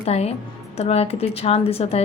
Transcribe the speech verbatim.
आहे तर बघा किती छान दिसत आहे.